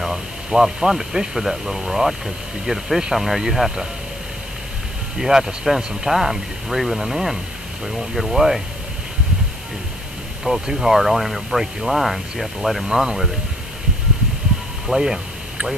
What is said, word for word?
You know, it's a lot of fun to fish with that little rod, because if you get a fish on there, you have to you have to spend some time reeling them in so he won't get away. If you pull too hard on him, it'll break your line, so you have to let him run with it. Play him.